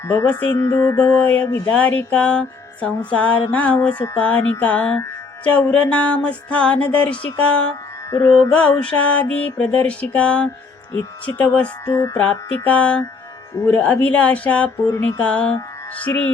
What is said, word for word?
भवसिंधू भवय विदारिका संसार नाव सुकानिका चौर नाम स्थान दर्शिका रोग औषादी प्रदर्शिका इच्छित वस्तू प्राप्तिका उर अभिलाषा पूर्णिका श्री